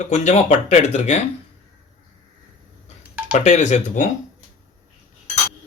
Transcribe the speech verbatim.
கொஞ்சமாக பட்டை எடுத்துருக்கேன், பட்டையில் சேர்த்துப்போம்.